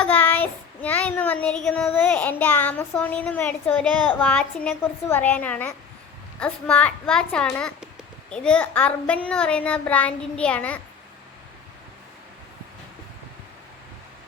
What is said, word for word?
Guys, ഞാൻ ഇന്ന് വന്നിരിക്കുന്നത് എൻ്റെ ആമസോണിൽ നിന്ന് മേടിച്ച ഒരു വാച്ചിനെ കുറിച്ച് പറയാനാണ്. സ്മാർട്ട് വാച്ചാണ് ഇത്. അർബൻ എന്ന് പറയുന്ന ബ്രാൻഡിൻ്റെയാണ്.